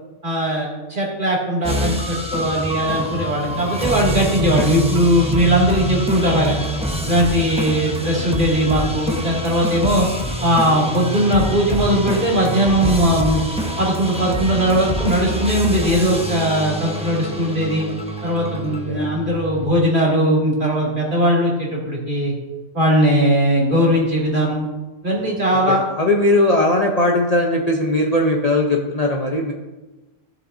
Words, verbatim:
ఆహ్, షర్ట్ లేకుండా పంచె కట్టుకోవాలి అని అనుకునేవాడు. కాకపోతే వాడు కట్టించేవాడు. ఇప్పుడు వీళ్ళందరికీ చెప్తుంటారు అలాగా. ఇలాంటి డ్రెస్ ఉండేది మాకు. దాని తర్వాతేమో ఆహ్, పొద్దున్న పూజ మొదలు పెడితే మధ్యాహ్నం ఆహ్, పదకొండు, పదకొండున్నర వరకు నడుస్తూనే ఉండేది. ఏదో ఒక తంతు నడుస్తూ ఉండేది. తర్వాత హ్మ్, అందరూ భోజనాలు, తర్వాత పెద్దవాళ్ళు వచ్చేటప్పటికి వాళ్ళని గౌరవించే విధానం ఇవన్నీ ఓకే. చాలా అవి మీరు అలానే పాటించాలని జెప్పేసి మీరు కూడా మీ పిల్లలకి చెప్తున్నారా మరి? మీ